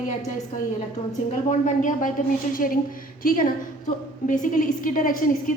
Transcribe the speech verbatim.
H है, इसका ये इलेक्ट्रॉन सिंगल बॉन्ड बन गया बाय द म्यूचुअल शेयरिंग, ठीक है ना। तो बेसिकली इसकी डायरेक्शन इसकी